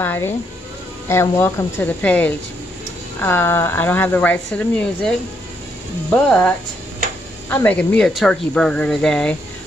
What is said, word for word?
And welcome to the page. uh, I don't have the rights to the music, but I'm making me a turkey burger today.